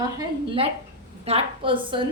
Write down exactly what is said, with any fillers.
है, let that person